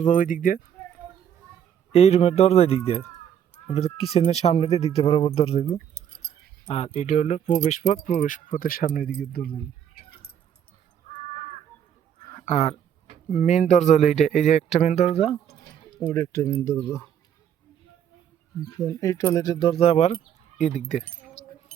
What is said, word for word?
ওই দিক দিয়ে এই রুমের দরজার দিক দিয়ে আমরা কিচেনের সামনে দিয়ে দিক দিয়ে বরাবর দরজা দিব। আর এটা হলো প্রবেশ পথ, প্রবেশ পথের সামনের দিকে দরজা দিব। আর মেন দরজা হলো এইটা, এই যে একটা মেন দরজা, ওটা একটা মেন দরজা। এই টয়লেটের দরজা আবার এই দিক দিয়ে।